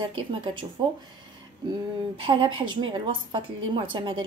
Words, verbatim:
كيف ما كتشوفوا بحالها بحال جميع الوصفات اللي معتمده